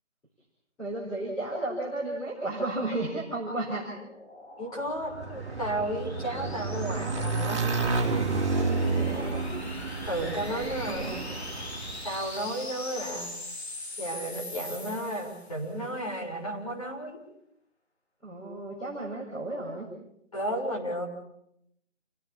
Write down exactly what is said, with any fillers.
Rồi tâm sự với cháu xong cái nó đi quét lại ba mẹ ông bà. Không có, tao với cháu tao ở ngoài ừ tao nói nó tao nói nó là giờ người ta dặn nó đừng nói ai là nó không có nói. Ồ, cháu mày mấy tuổi rồi? Lớn mà được